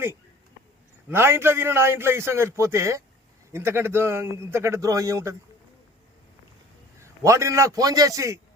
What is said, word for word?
నా ఇంట్లో తిని నా ఇంట్లో ఈ సంగతి పోతే ఇంతకంటే ఇంతకంటే ద్రోహం ఏముంటుంది? వాటిని నాకు ఫోన్ చేసి